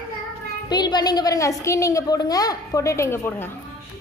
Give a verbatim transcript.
Feel பண்ணிங்க பாருங்க. Skin இங்கே போடுங்க, பொட்டேட்டோ இங்கே போடுங்க.